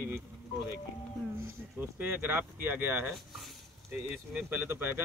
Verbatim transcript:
पौधे की, तो उस पर ग्राफ्ट किया गया है। तो इसमें पहले तो बैगन